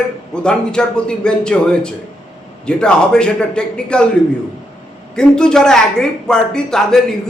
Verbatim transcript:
প্রধান বিচারপতির বেঞ্চে হয়েছে, যেটা হবে সেটা টেকনিক্যাল রিভিউ, কিন্তু যারা অ্যাগ্রিড পার্টি তাদের রিভিউ